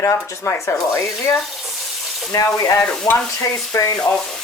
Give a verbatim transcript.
it up, it just makes it a lot easier. Now we add one teaspoon of